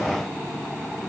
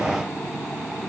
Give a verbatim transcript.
(no speech)